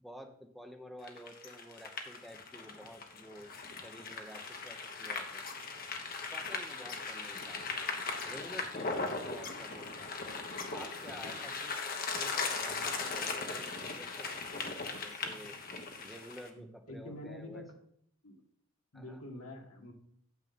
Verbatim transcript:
बहुत पॉलीमर वाले होते हैं, वो रैक्सीन टाइप की, वो बहुत वो शरीर में रैशेस वैशेस हुए आते हैं, कॉटन में बहुत कम मिलता है, रेगुलर स्टोर में बहुत कम मिलता है। आप क्या ऐसा रेगुलर जो कपड़े होते हैं वैसे? बिल्कुल मैं